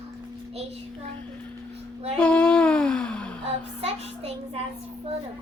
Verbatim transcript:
a strong learning of such things as photographs.